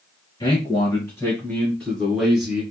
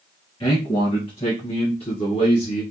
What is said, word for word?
Hank wanted to take me into the lazy